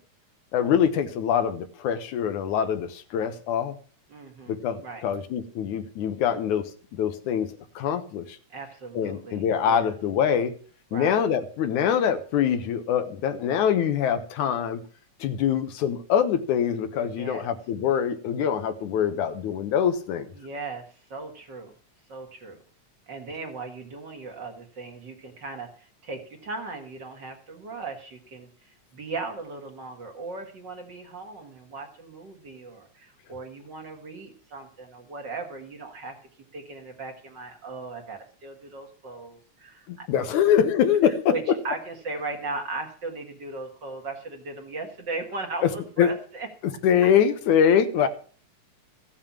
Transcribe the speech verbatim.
That really takes a lot of the pressure and a lot of the stress off Mhm. because Right. because you you you've gotten those those things accomplished and, and Absolutely. they're out of the way. Now Right. that fr- now that frees you up. That now you have time to do some other things because you don't Yes. have to worry. You don't have to worry about doing those things. Yes, so true. So true. And then while you're doing your other things, you can kind of take your time. You don't have to rush. You can be out a little longer. Or if you want to be home and watch a movie or or you want to read something or whatever, you don't have to keep thinking in the back of your mind, oh, I got to still do those clothes. That's Which I can say right now, I still need to do those clothes. I should have did them yesterday when I was resting. see, see, like